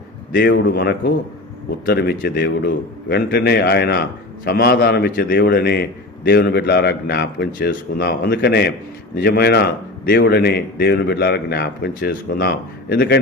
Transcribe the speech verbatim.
దేవుడు మనకు ఉత్తరమిచ్చే దేవుడు, వెంటనే ఆయన సమాధానం ఇచ్చే దేవుడని దేవుని బిడ్డలారా జ్ఞాపకం చేసుకుందాం. అందుకనే నిజమైన దేవుడని దేవుని బిడ్డలారా జ్ఞాపకం చేసుకుందాం. ఎందుకంటే